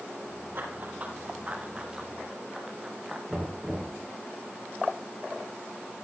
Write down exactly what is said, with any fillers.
(no speech)